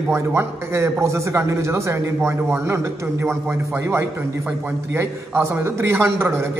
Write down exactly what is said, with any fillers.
point one process continue ചെയ്തു seventeen point one ഉണ്ട് twenty-one point five ആയി twenty-five point three ആയി ആ സമയത്ത് three hundred വരെ